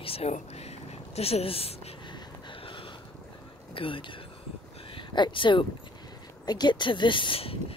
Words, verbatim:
So this is good. Alright, so I get to this